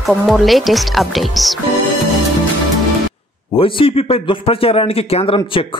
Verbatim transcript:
for more latest updates. వైసీపీపై దుష్ప్రచారానికి కేంద్రం check.